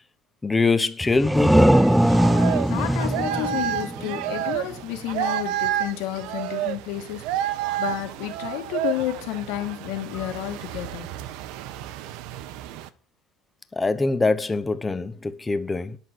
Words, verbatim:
Do you still do that? Uh, not as much as we used to. Everyone is busy now with different jobs and different places, but we try to do it sometimes when we are all together. I think that's important to keep doing.